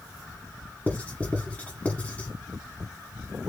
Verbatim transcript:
(no speech)